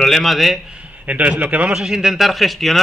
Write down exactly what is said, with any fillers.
problema de... Entonces, lo que vamos es intentar gestionar